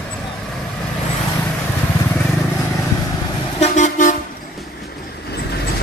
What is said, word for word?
(no speech)